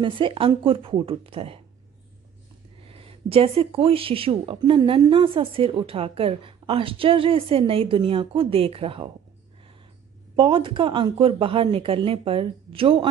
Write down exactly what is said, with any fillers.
में से अंकुर फूट उठता है। जैसे कोई शिशु अपना नन्हा सा सिर उठाकर आश्चर्य से नई दुनिया को देख रहा हो। पौध का अंकुर बाहर निकलने पर जो